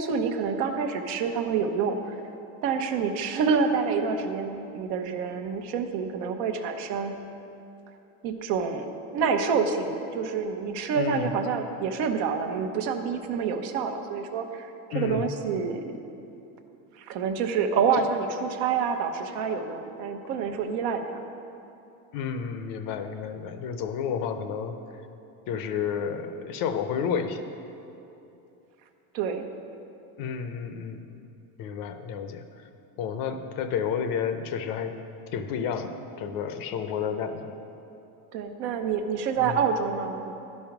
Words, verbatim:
素你可能刚开始吃它会有用，但是你吃了大概一段时间，你的人身体可能会产生一种耐受性，就是你吃了下去好像也睡不着了，你不像第一次那么有效了。所以说这个东西可能就是偶尔像你出差啊、倒时差有用，但是不能说依赖它。嗯，明白明白明白，就是总用的话，可能就是效果会弱一些。对。嗯嗯嗯，明白了解。哦，那在北欧那边确实还挺不一样的，整个生活的感觉。对，那你你是在澳洲吗？